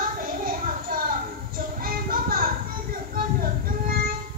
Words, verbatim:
Thế hệ học trò, chúng em bước vào xây dựng con đường tương lai.